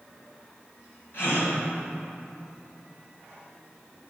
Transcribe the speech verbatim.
(no speech)